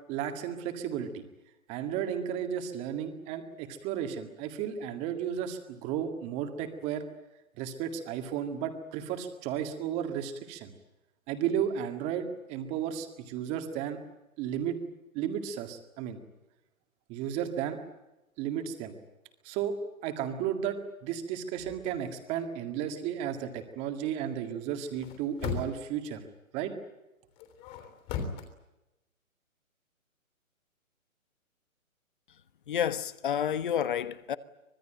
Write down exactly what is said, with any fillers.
lacks in flexibility. Android encourages learning and exploration. I feel Android users grow more tech aware, respects iPhone, but prefers choice over restriction. I believe Android empowers users than limit limits us. I mean users than limits them. So I conclude that this discussion can expand endlessly as the technology and the users need to evolve future, right? Yes, uh, you are right. Uh,